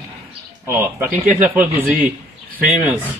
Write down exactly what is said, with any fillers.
Ó, pra quem quiser produzir fêmeas